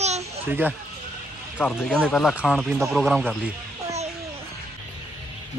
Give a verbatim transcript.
ठीक है घर दे कहंदे पहला खाण पीण दा प्रोग्राम कर लईए